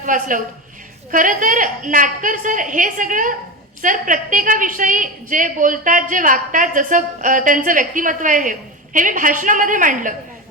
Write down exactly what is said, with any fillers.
वाचलं होतं. खरं तर नाटकर सर हे सगळं सर प्रत्येकाविषयी जे बोलतात, जे वागतात, जसं त्यांचं व्यक्तिमत्व आहे हे मी भाषणामध्ये मांडलं.